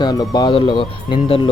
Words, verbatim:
బాధల్లో నిందల్లో